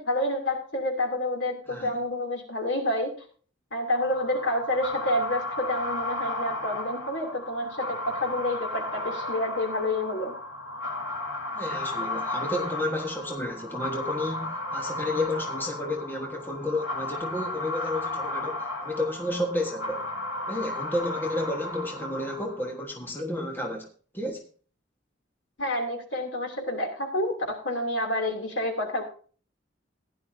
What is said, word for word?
ভালোই লাগছে যে তাহলে ওদের হ্যাঁ, প্রোগ্রাম গুলো বেশ ভালোই হয়। আহ, তাহলে ওদের কালচারের সাথে অ্যাডজাস্ট হতে আমার মনে হয় না প্রবলেম হবে। তো তোমার সাথে কথা বলে এই ব্যাপারটা বেশ ক্লিয়ার হয়ে ভালোই হলো। হ্যাঁ, আসলে আমি তো তোমার পাশে সবসময় আছি। তোমার যখনই আহ, সেখানে গিয়ে কোনো সমস্যা পড়বে তুমি আমাকে ফোন করো, আমার যেটুকু অভিজ্ঞতা রয়েছে ছোটখাটো আমি তোমার সঙ্গে সবটাই শেয়ার করবো। হ্যাঁ, এখন তো তোমাকে যেটা বললাম তুমি সেটা মনে রাখো, পরে কোনো সমস্যা হলে তুমি আমাকে আবার জানাও। ঠিক আছে? হ্যাঁ, নেক্সট টাইম তোমার সাথে দেখা হলে তখন আমি আবার এই বিষয়ে কথা